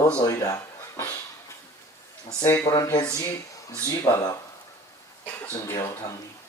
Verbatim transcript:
Zoida. Say Koran Kazi Zibala. Sunday Tani.